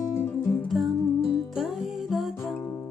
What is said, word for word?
(no speech)